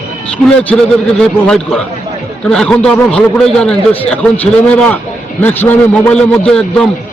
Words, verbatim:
স্কুলের ছেলেদেরকে প্রোভাইড করা। কারণ এখন তো আপনারা ভালো করেই জানেন যে এখন ছেলেমেয়েরা ম্যাক্সিমামই মোবাইলের মধ্যে একদম